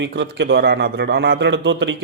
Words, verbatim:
विकृत के द्वारा अनादरण। अनादरण दो तरीके